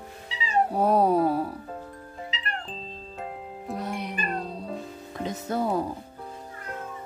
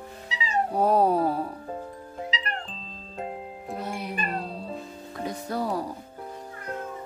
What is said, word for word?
어. 아유, 그랬어.